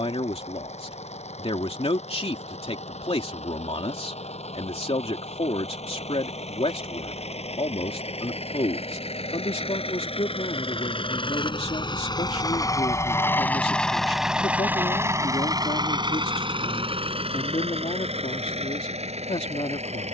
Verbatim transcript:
liner was lost. There was no chief to take the place of Romanus, and the Seljuk hordes spread westward, almost unopposed. Thundersparkles could not otherwise have made himself especially important on this occasion. But later on, the young family fixed time, and then the latter crossed his, as manner crossed.